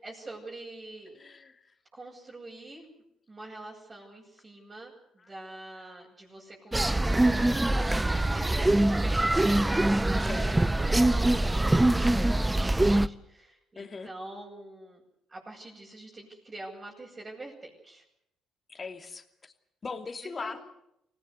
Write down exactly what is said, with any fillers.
É sobre construir uma relação em cima da de você conseguir viver diferentes entende. Uhum. Então, a partir disso, a gente tem que criar uma terceira vertente. É isso. Bom, deixa eu ir lá